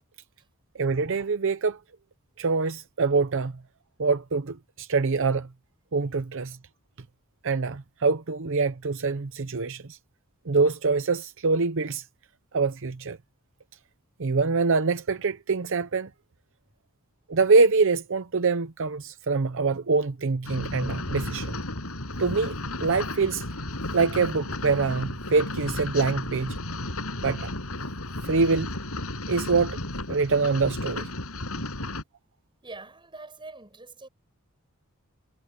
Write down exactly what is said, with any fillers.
Every day we wake up choice about uh, what to do- study or whom to trust and uh, how to react to some situations. Those choices slowly builds our future. Even when unexpected things happen, the way we respond to them comes from our own thinking and uh, decision. To me, life feels like a book where uh, fate gives a blank page, but uh, free will is what written on the story. Yeah, that's an interesting